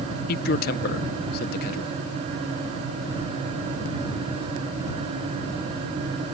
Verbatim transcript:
"Keep your temper," said the Kettle.